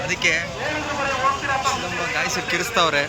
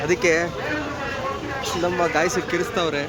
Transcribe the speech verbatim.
ಅದಕ್ಕೆ ನಮ್ಮ ಗಾಯ್ಸ್ ಕಿರಿಸ್ತವ್ರೆ.